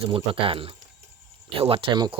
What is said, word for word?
สมุทรปราการแถววัดชัยมงคล